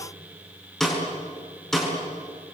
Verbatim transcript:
(no speech)